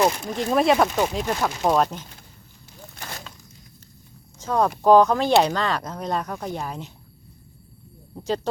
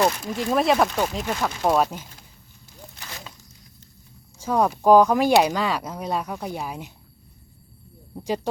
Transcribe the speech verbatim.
ตบจริงๆก็ไม่ใช่ผักตบนี่เป็นผักปอดนี่ชอบกอเขาไม่ใหญ่มากเวลาเขาขยายเนี่ยมันจะ